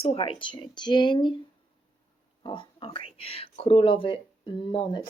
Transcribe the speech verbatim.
Słuchajcie, dzień, o, okej, okay. Królowy monet.